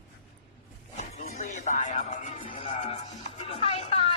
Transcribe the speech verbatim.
ลูซี่ตายครับตอนนี้เวลาใครตาย